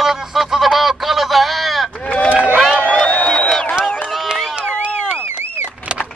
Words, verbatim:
brothers and sisters of all colors are here. Yeah.